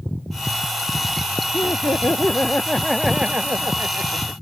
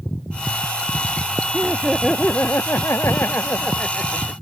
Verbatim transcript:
(no speech)